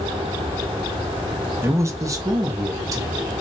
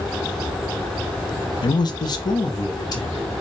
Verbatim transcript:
There was the school here.